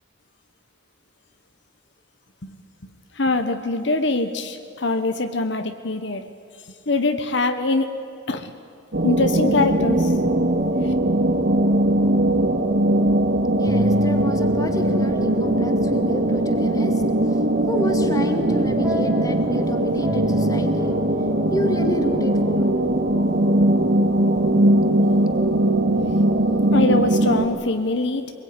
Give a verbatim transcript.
Ha, the Gilded Age, always a dramatic period. Did it have any interesting characters? Yes, there was a particularly complex female protagonist who was trying to navigate that male dominated society. You really rooted for. I love a strong female lead.